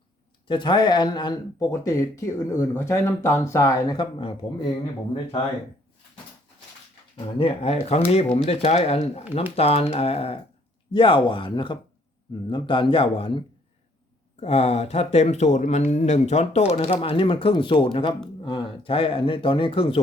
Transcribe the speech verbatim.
จะใช้อันอันปกติที่อื่นๆเขาใช้น้ำตาลทรายนะครับผมเองเนี่ยผมได้ใช้อ่าเนี่ยไอ้ครั้งนี้ผมได้ใช้อันน้ำตาลอ่าหญ้าหวานนะครับน้ำตาลหญ้าหวานอ่าถ้าเต็มสูตรมันหนึ่งช้อนโต๊ะนะครับอันนี้มันครึ่งสูตรนะครับอ่าใช้อันนี้ตอนนี้ครึ่งสูตร